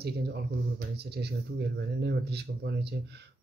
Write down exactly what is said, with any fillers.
second चाहिँ alcohol group भने चाहिँ त्यसको टु एल्भाइन नेभर डिस्कम्पोनेन्ट चाहिँ